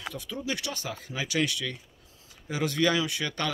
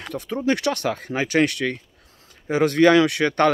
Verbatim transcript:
to w trudnych czasach najczęściej rozwijają się talenty.